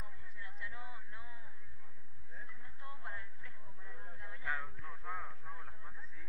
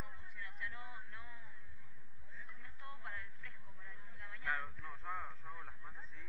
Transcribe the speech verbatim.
funciona, o sea, no, no, no es todo para el fresco, para la mañana. Claro, no, yo, yo hago las masas así